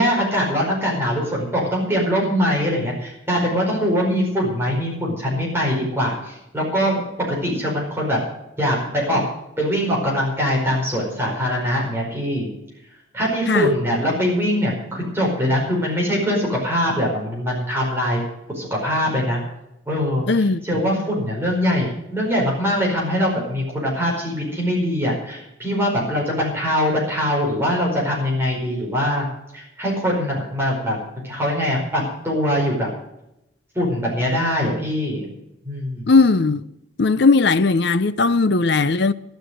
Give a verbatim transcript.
อากาศร้อนอากาศหนาวหรือฝนตกต้องเตรียมร่มไหมอะไรเงี้ยกลายเป็นว่าต้องดูว่ามีฝุ่นไหมมีฝุ่นฉันไม่ไปดีกว่าแล้วก็ปกติเชอมันคนแบบอยากไปออกไปวิ่งออกกำลังกายตามสวนสาธารณะเนี่ยพี่ถ้ามีฝุ่นเนี่ยเราไปวิ่งเนี่ยคือจบเลยนะคือมันไม่ใช่เพื่อสุขภาพแบบมันมันทำลายสุขภาพเลยนะเออเชื่อว่าฝุ่นเนี่ยเรื่องใหญ่เรื่องใหญ่มากๆเลยทำให้เราแบบมีคุณภาพชีวิตที่ไม่ดีอ่ะพี่ว่าแบบเราจะบรรเทาบรรเทาหรือว่าเราจะทำยังไงดีหรือว่าให้คนมาแบบเขายังไงปรับตัวอยู่กับฝุ่นแบบนี้ได้อ่ะพี่อืมอืมมันก็มีหลายหน่วยงานที่ต้องดูแลเรื่อง